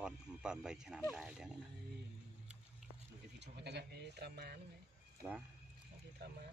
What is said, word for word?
ปอนปอนใบชนะได้จังนะที่ชมไปตั้งแต่ตรามาหรือไงนะที่ตรามา